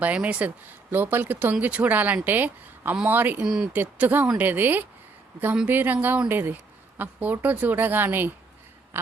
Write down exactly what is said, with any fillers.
భయం వేసేది. లోపలికి తొంగి చూడాలంటే అమ్మవారు ఇంత ఎత్తుగా ఉండేది, గంభీరంగా ఉండేది. ఆ ఫోటో చూడగానే